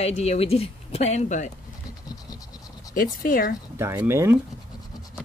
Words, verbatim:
idea we didn't plan, but it's fair. Diamond.